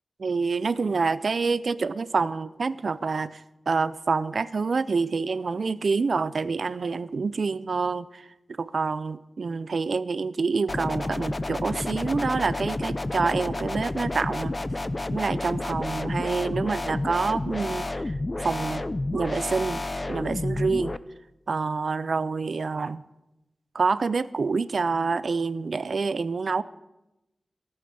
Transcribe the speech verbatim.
Thì nói chung là cái cái chỗ cái phòng khách hoặc là ờ, phòng các thứ á, thì thì em không có ý kiến rồi, tại vì anh thì anh cũng chuyên hơn. Còn còn, ừm, thì em thì em chỉ yêu cầu tại một chỗ xíu, đó là cái cái cho em một cái bếp nó rộng, với lại trong phòng hai đứa mình là có ừm, phòng nhà vệ sinh nhà vệ sinh riêng. Ờ, rồi ờ, có cái bếp củi cho em để em muốn nấu